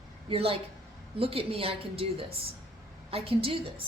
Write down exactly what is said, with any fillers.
You're like, look at me, I can do this. I can do this.